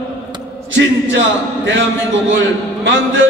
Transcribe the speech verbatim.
진짜 대한민국을 만들